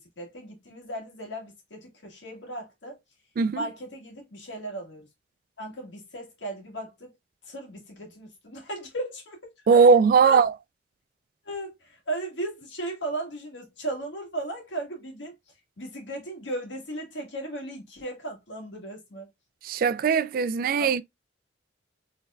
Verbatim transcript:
bisiklete. Gittiğimiz yerde Zela bisikleti köşeye bıraktı. Hı hı. Markete girdik, bir şeyler alıyoruz. Kanka bir ses geldi, bir baktık tır bisikletin üstünden geçmiş. Oha. Evet. Hani biz şey falan düşünüyoruz, çalınır falan, kanka bir de bisikletin gövdesiyle tekeri böyle ikiye katlandı resmen. Şaka yapıyorsun. Ey